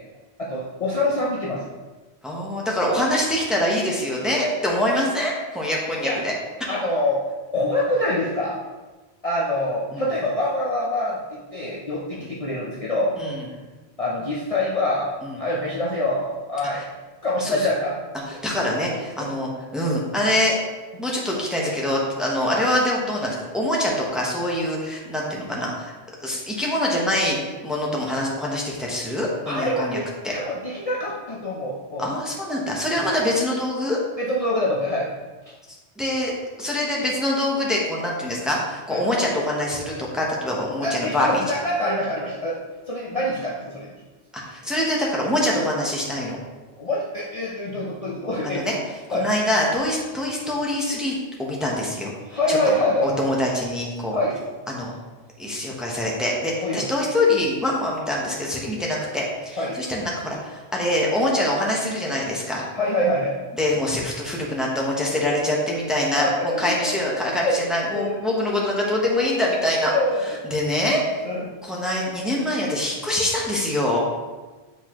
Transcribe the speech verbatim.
あと、お猿さん見てます。ああ、だからお話できたらいいですよねって思いません？翻訳こんにゃくで。あの、怖くないですか？あの、例えば、わーわーわーわーって言って寄ってきてくれるんですけど、うん、あの実際は、うん、はい、飯出せよ、はい、かもしれないじゃないか。あ、だからね、あの、うん、あれ、もうちょっと聞きたいんですけど、あの、あれはでもどうなんですか？おもちゃとかそういう、なんていうのかな、生き物じゃないものとも話、お話できたりする翻訳こんにゃくって。できなかったと思う。ああ、そうなんだ。それはまだ別の道具？別の道具だと思う。はい。で、それで別の道具で、こう、なんていうんですか、こうおもちゃとお話しするとか、例えばおもちゃのバービーちゃん。それ何したんですか、それ。あ、それでだからおもちゃとお話ししたいの。あのね、この間トイ、トイ・ストーリースリーを見たんですよ。ちょっとお友達に、こう、あの、紹介されて。で、私、トイ・ストーリーワンは見たんですけど、スリー見てなくて。そしたらなんかほら、あれ、おもちゃがお話しするじゃないですか。で、もう古くなったおもちゃ捨てられちゃってみたいな、もう飼い主は、飼い主じゃない、もう僕のことなんかどうでもいいんだみたいな。でね、このにねんまえに私引っ越ししたんですよ。